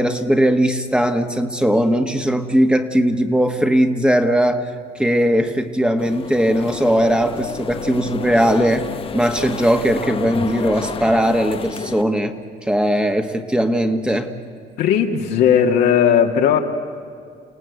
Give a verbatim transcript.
era super realista, nel senso non ci sono più i cattivi tipo Freezer che effettivamente, non lo so, era questo cattivo surreale, ma c'è Joker che va in giro a sparare alle persone, cioè effettivamente. Freezer, però